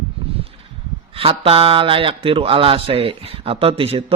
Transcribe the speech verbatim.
hatta layak tiru alase, atau di situ